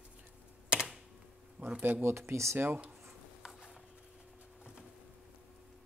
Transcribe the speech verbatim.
Agora eu pego outro pincel.